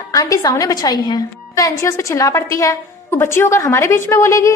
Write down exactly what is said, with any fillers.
Aunty सामने बिछाई है। एनसी उस पर चिल्ला पड़ती है, तू बच्ची होकर हमारे बीच में बोलेगी।